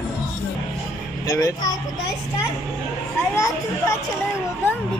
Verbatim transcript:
Evet. Arkadaşlar, hayvan tüm parçaları buldum.